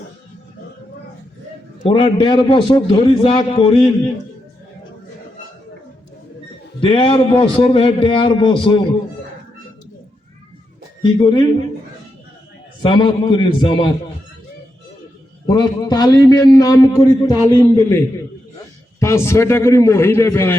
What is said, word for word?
ওরা দেড় বছর ধরে যা করিল, দেড় বছর দেড় বছর কি করিল? জামাত করিল, জামাত। ওরা তালিমের নাম করি তালিম বেলে পাঁচ ছয়টা করে মহিলা বেড়ায়।